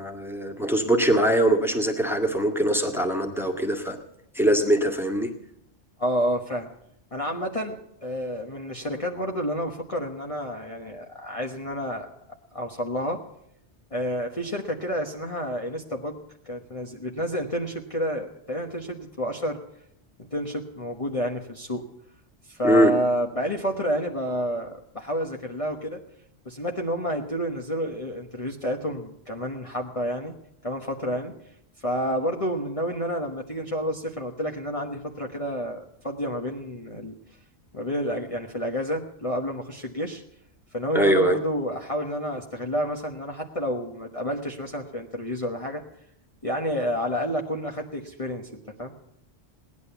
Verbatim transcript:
ما تظبطش معايا وما بقاش مذاكر حاجه، فممكن اسقط على ماده او كده، فايه لازمتها؟ فاهمني؟ اه اه فاهم. انا عامة آه، من الشركات برضو اللي انا بفكر ان انا يعني عايز ان انا اوصل لها. آه، في شركة كده اسمها انستا باج، كانت منزل- بتنزل انترنشيب كده، تقريبا انترنشيب دي بتبقى اشهر انترنشيب موجودة يعني في السوق. امم. فبقالي فترة يعني ب- بحاول اذاكر لها وكده. وسمعت ان هم هيبتدوا ينزلوا الانترفيوز بتاعتهم كمان حبة يعني، كمان فترة يعني. فبرضه من ناوي ان انا لما تيجي ان شاء الله الصيف، انا قلت لك ان انا عندي فترة كده فاضية ما بين ما بين الأج... يعني في الاجازه اللي هو قبل ما اخش الجيش. فناوي ان انا ايوه ايوه. برضو احاول ان انا استغلها، مثلا ان انا حتى لو ما اتقبلتش مثلا في انترفيوز ولا حاجه، يعني على الاقل اكون اخدت اكسبيرينس، انت فاهم.